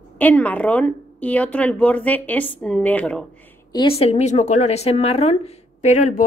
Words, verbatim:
en marrón y otro el borde es negro. Y es el mismo color, es en marrón, pero el borde